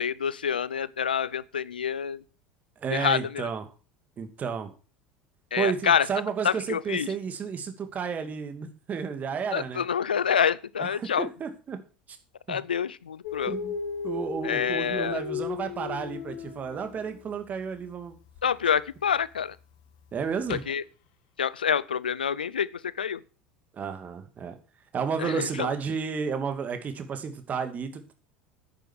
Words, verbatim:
meio do oceano e era uma ventania É, errada mesmo. então. Então. Pô, É, e cara, sabe uma sa- coisa que sabe eu o que eu sempre pensei? fiz? Isso, isso tu cai ali, já era, Eu né? nunca, né? Tá, tchau. Adeus, mundo cruel. O, o, o, o É... naviozão não vai parar ali pra ti falar, não, pera aí que fulano caiu ali, vamos. Não, pior é que para, cara. É Só mesmo? que é, o problema é alguém ver que você caiu. Aham, é. É uma Já- velocidade, é uma, é que tipo assim, tu tá ali, tu